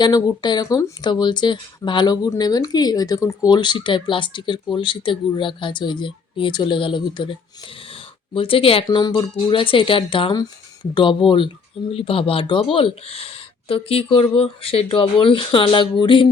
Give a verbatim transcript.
কেন গুড়টা এরকম? তো বলছে ভালো গুড় নেবেন কি? ওই দেখুন কলসিটায়, প্লাস্টিকের কলসিতে গুড় রাখা আছে, ওই যে নিয়ে চলে গেল ভিতরে। বলছে কি এক নম্বর গুড় আছে, এটার দাম ডবল। আমি বলি বাবা ডবল? তো কী করবো, সেই ডবল আলা গুড়ই